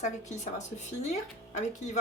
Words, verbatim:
avec qui ça va se finir, avec qui il va